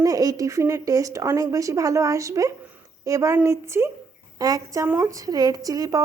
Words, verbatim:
এই টিফিনের টেস্ট অনেক বেশি ভালো আসবে। এবার নিচ্ছি এক চামচ রেড চিলি পাউডার।